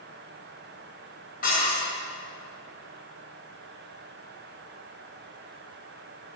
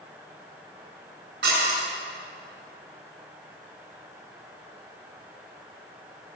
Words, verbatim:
(no speech)